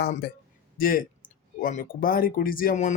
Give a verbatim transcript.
Ambe. Je, wamekubali kulizia mwana